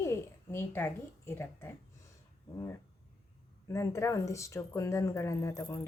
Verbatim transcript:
ನೀಟಾಗಿ ಇರುತ್ತೆ. ನಂತರ ಒಂದಿಷ್ಟು ಕುಂದನ್ಗಳನ್ನು ತಗೊಂಡು